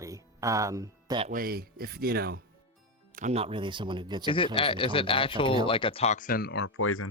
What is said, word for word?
Um, that way, if you know, I'm not really someone who gets. Is it a, is it actual like a toxin or poison?